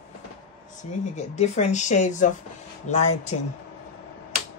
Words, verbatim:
See, you get different shades of lighting.